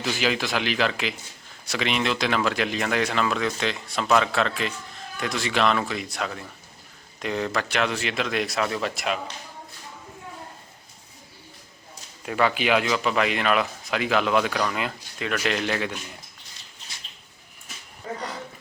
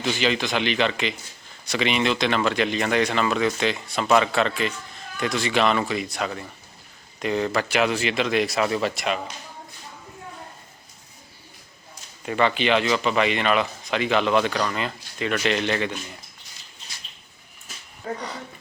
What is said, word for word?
ਤੁਸੀਂ ਆਈ तसल्ली करके ਸਕਰੀਨ ਦੇ ਉੱਤੇ ਨੰਬਰ ਚੱਲੀ ਜਾਂਦਾ, ਇਸ ਨੰਬਰ ਦੇ ਉੱਤੇ ਸੰਪਰਕ ਕਰਕੇ ਤੇ ਤੁਸੀਂ ਗਾਂ ਨੂੰ ਖਰੀਦ ਸਕਦੇ ਹੋ। ਤੇ ਬੱਚਾ ਤੁਸੀਂ ਇੱਧਰ ਦੇਖ ਸਕਦੇ ਹੋ, ਬੱਚਾ ਤੇ ਬਾਕੀ ਆ ਜਾਓ ਆਪਾਂ ਬਾਈ ਦੇ ਨਾਲ ਸਾਰੀ ਗੱਲਬਾਤ ਕਰਾਉਣੇ ਆ ਤੇ ਡਿਟੇਲ ਲੈ ਕੇ ਦਿੰਦੇ ਆ।